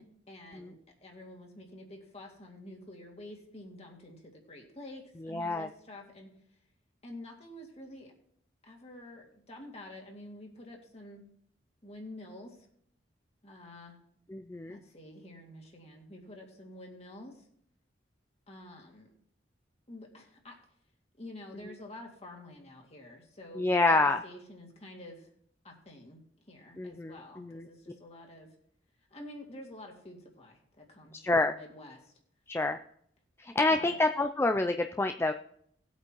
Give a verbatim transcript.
and mm-hmm. everyone was making a big fuss on nuclear waste being dumped into the Great Lakes yes. and all this stuff, and and nothing was really ever done about it. I mean, we put up some windmills. Uh, mm-hmm. Let's see, here in Michigan, we put up some windmills. Um, I, you know, there's a lot of farmland out here, so yeah, deforestation is kind of a thing here mm-hmm. as well, because mm-hmm. it's just a lot of. I mean, there's a lot of food supply that comes sure. from the Midwest. Sure. And I think that's also a really good point, though.